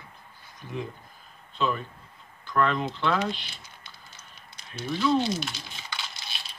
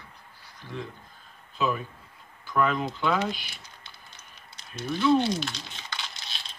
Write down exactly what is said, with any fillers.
Yeah. Sorry. Primal Clash. Here we go.